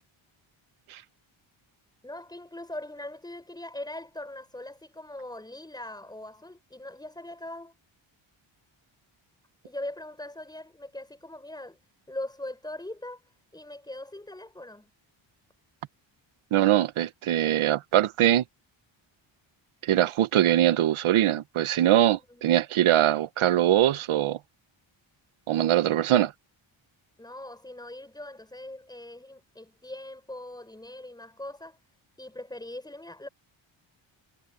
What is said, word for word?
No, es que incluso originalmente yo quería, era el tornasol así como lila o azul, y no, ya se había acabado. Y yo había preguntado eso ayer, me quedé así como, mira, lo suelto ahorita y me quedo sin teléfono. No, no, este, aparte era justo que venía tu sobrina, pues si no, tenías que ir a buscarlo vos o, o mandar a otra persona. No, sino ir yo, entonces es, es tiempo, dinero y más cosas. Y preferí decirle, mira, lo